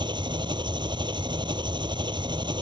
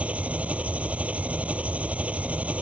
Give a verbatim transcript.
(no speech)